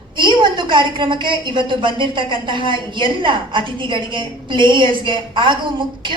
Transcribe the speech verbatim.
ಈ ಒಂದು ಕಾರ್ಯಕ್ರಮಕ್ಕೆ ಇವತ್ತು ಬಂದಿರತಕ್ಕಂತಹ ಎಲ್ಲ ಅತಿಥಿಗಳಿಗೆ, ಪ್ಲೇಯರ್ಸ್ಗೆ ಹಾಗೂ ಮುಖ್ಯ